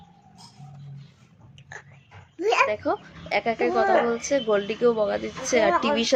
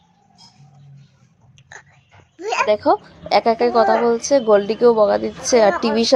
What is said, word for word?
দেখো একা একাই কথা বলছে, গোল্ডিকেও বকা দিচ্ছে আর টিভি